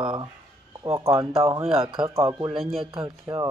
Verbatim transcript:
我còn đâu không ở khơi có cô lên nhớ khơi theo